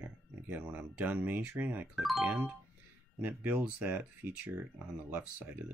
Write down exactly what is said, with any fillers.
There. Again, when I'm done measuring, I click End, and it builds that feature on the left side of the